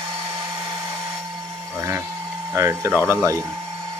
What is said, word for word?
rồi ha. Rồi cái độ đánh lì